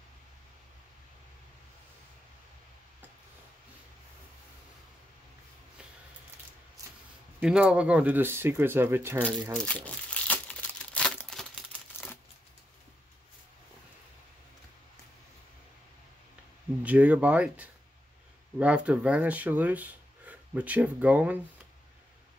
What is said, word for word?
You know we're going to do the Secrets of Eternity. How's it sound? Gigabyte, Rafter Vanishaloose, Machif Goldman,